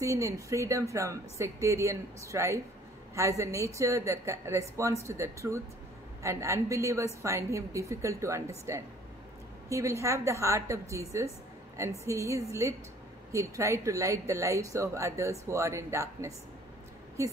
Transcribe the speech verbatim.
seen in freedom from sectarian strife, has a nature that responds to the truth, and unbelievers find him difficult to understand. He will have the heart of Jesus, and he is lit, he'll try to light the lives of others who are in darkness.